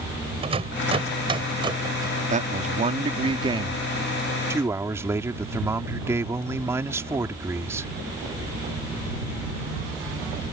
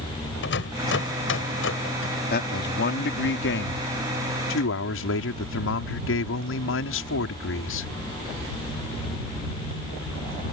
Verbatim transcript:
That was one degree gain. Two hours later, the thermometer gave only minus four degrees.